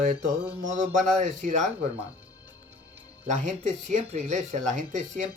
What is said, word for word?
De todos modos van a decir algo, hermano. La gente siempre, iglesia, la gente siempre